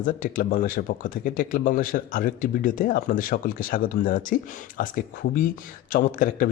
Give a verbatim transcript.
Take club বাংলাদেশের পক্ষ থেকে টেক ক্লাব বাংলাদেশের আরও একটি ভিডিওতে আপনাদের সকলকে স্বাগতম জানাচ্ছি। আজকে খুবই চমৎকার একটা